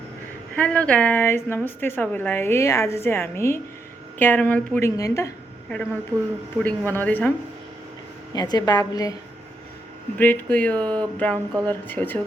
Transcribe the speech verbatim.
Hello guys, नमस्ते सबैलाई। आज चाहिँ हामी क्यारामल पुडिङ हैन त क्यारामल पु पुडिङ बनाउँदै छौं। यहाँ चाहिँ बाबुले ब्रेडको यो ब्राउन कलर छेउछेउ